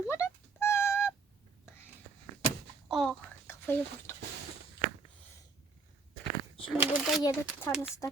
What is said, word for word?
Oh, kafayı vurdum. Şimdi burada yedek bir tanesi de